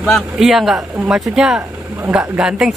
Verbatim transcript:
Bang. Iya nggak, maksudnya nggak ganteng